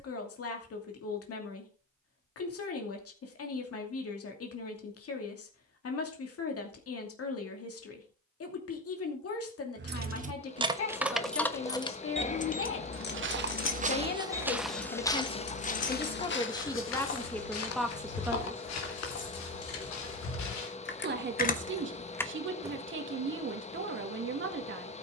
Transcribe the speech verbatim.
girls laughed over the old memory, concerning which, if any of my readers are ignorant and curious, I must refer them to Anne's earlier history. It would be even worse than the time I had to confess about jumping on the spare room bed. Diana the patient and a pencil, and discovered a sheet of wrapping paper in the box of the buggy. If Ella had been stingy, she wouldn't have taken you and Dora when your mother died.